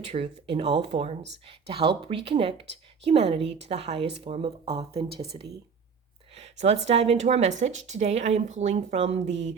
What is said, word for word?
truth in all forms to help reconnect humanity to the highest form of authenticity. So let's dive into our message. Today I am pulling from the